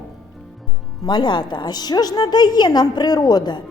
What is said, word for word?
Малята, а що ж надає нам природа?